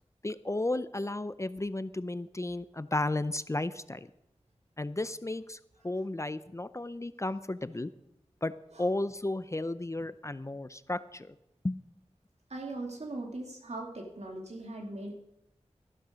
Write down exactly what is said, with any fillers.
They all allow everyone to maintain a balanced lifestyle. And this makes home life not only comfortable, but also healthier and more structured. I also noticed how technology had made